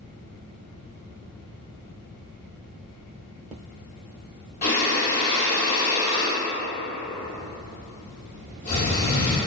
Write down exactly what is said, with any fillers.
(no speech)